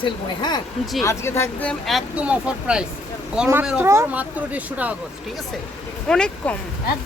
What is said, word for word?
Sell করি। হ্যাঁ আজকে থাকবে একদম অফার প্রাইস, গরমের অফার মাত্র দেড়শো টাকা করে, ঠিক আছে? অনেক কম।